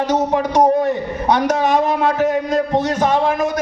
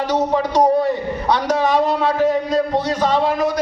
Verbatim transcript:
પડતું હોય અંદર આવવા માટે એમને પોલીસ આવવાનો